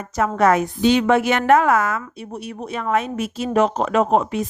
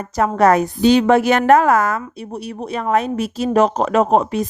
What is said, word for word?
macam guys. Di bagian dalam ibu-ibu yang lain bikin doko-doko pisang